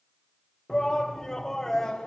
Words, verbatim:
Brought me a heart.